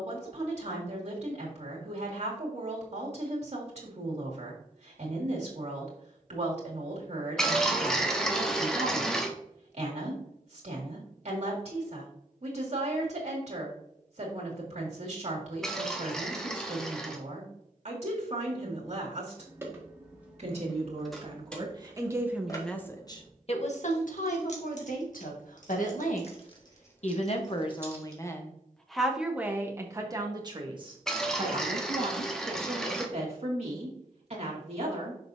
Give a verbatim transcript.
Once upon a time there lived an emperor who had half a world all to himself to rule over, and in this world dwelt an old herd of two goats who had two daughters, Anna, Stana, and Laptitza. "We desire to enter," said one of the princes sharply to the servant who stood near the door. "I did find him at last," continued Lord Fancourt, "and gave him your message." It was some time before the bait took, but at length—even emperors are only men—"Have your way and cut down the trees. But out of one there shall make a bed for me, and out of the other